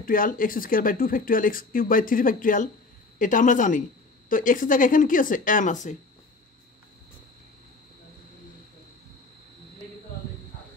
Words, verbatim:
Factorial x square by two factorial x cube by three factorial এটা আমরা জানি। তো এক্সের জায়গায় এখানে কি আছে এম আছে।